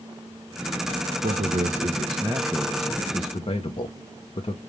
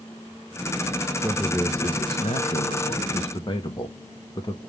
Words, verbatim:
Whether this is its natural is debatable, but the